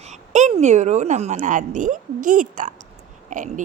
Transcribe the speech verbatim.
ಇನ್ನಿವರು ನಮ್ಮ ನಾದಿ ಗೀತಾ. ಆ್ಯಂಡ್